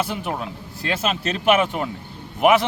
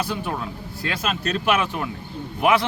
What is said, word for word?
వాసన చూడండి, సీసాన్ని తెరిపారా చూడండి, వాసన